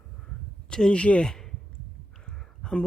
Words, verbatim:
전시회 한번